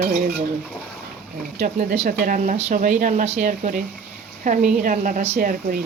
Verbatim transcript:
হয়ে যাবে। আপনাদের সাথে রান্না সবাই রান্না শেয়ার করে, আমি রান্নাটা শেয়ার করি।